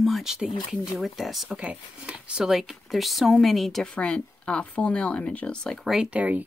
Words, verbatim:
much that you can do with this. Okay, so like there's so many different uh, full nail images. Like right there, you